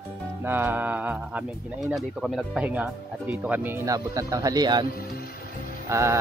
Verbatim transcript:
na aming kinaina. Dito kami nagpahinga at dito kami inabot ng tanghalian. Uh,